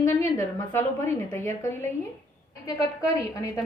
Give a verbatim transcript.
રીંગણની અંદર મસાલો ભરીને તૈયાર કરી લઈએ. રીતે કટ કરી અને તમે